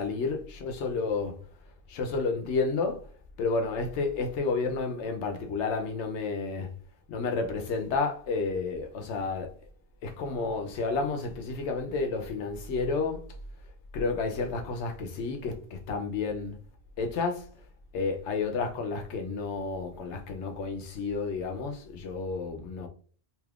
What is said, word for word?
salir, yo eso lo, yo eso lo entiendo, pero bueno, este, este gobierno en, en particular a mí no me, no me representa, eh, o sea, es como, si hablamos específicamente de lo financiero, creo que hay ciertas cosas que sí, que, que están bien hechas, eh, hay otras con las que no, con las que no coincido, digamos, yo no.